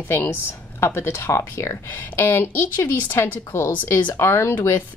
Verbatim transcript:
things up at the top here. And each of these tentacles is armed with